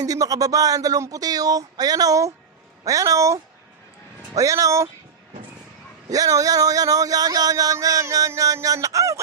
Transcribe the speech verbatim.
Hindi makababa ang dalawang puti oh. Ayan na oh. Ayan na oh. Ayan na oh. Yan oh, yan oh, yan oh. Yan, yan, yan, yan, yan, yan, yan.